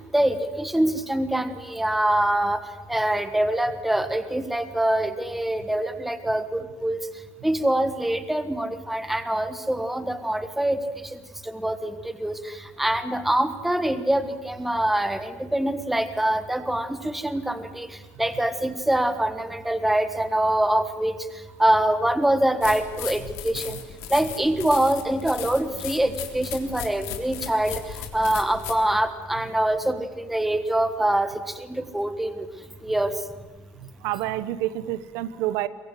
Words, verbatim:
The education system can be uh, uh, developed. Uh, it is like uh, they developed like uh, gurukuls, which was later modified, and also the modified education system was introduced. And after India became uh, independence, like uh, the constitution committee, like uh, six uh, fundamental rights, and uh, of which uh, one was a right to education. Like it was, it allowed free education for every child uh, up, uh, up and also between the age of uh, sixteen to fourteen years. Our education system provides